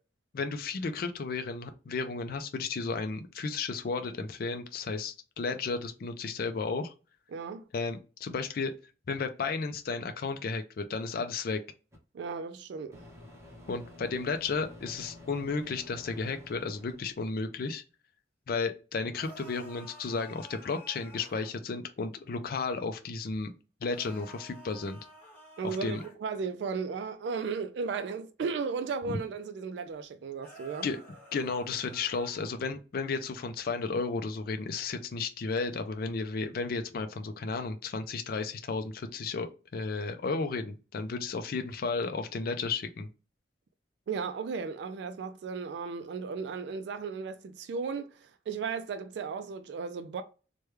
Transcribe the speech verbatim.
Wenn du viele Kryptowährungen Währungen hast, würde ich dir so ein physisches Wallet empfehlen. Das heißt Ledger, das benutze ich selber auch. Ja, Ähm, zum Beispiel, wenn bei Binance dein Account gehackt wird, dann ist alles weg. ja, das stimmt. Und bei dem Ledger ist es unmöglich, dass der gehackt wird, also wirklich unmöglich, weil deine Kryptowährungen sozusagen auf der Blockchain gespeichert sind und lokal auf diesem Ledger nur verfügbar sind. Auf Also dem, quasi von äh, ähm, Binance runterholen und dann zu diesem Ledger schicken, sagst du, ja? ge genau, das wäre die schlauste. Also wenn, wenn wir jetzt so von zweihundert Euro oder so reden, ist es jetzt nicht die Welt, aber wenn wir, wenn wir jetzt mal von so, keine Ahnung, zwanzig, dreißigtausend, vierzig Eu- äh, Euro reden, dann würde ich es auf jeden Fall auf den Ledger schicken. Ja, okay, okay, das macht Sinn. Ähm, und und an, in Sachen Investitionen, ich weiß, da gibt es ja auch so, äh, so Bo